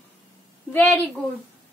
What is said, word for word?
Very good.